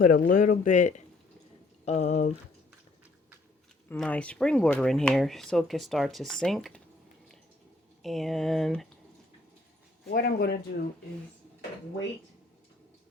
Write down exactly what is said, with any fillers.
put a little bit of my springboarder in here so it can start to sink. And what I'm going to do is wait